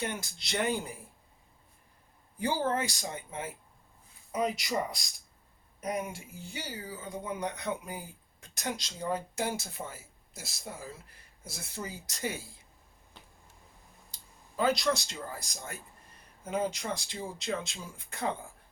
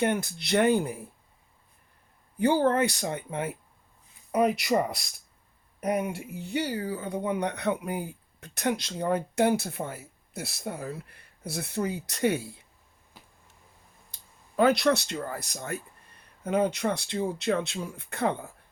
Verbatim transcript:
against Jamie. Your eyesight, mate, I trust, and you are the one that helped me potentially identify this stone as a three T. I trust your eyesight, and I trust your judgment of colour,